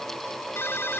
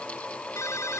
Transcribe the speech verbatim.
(no speech)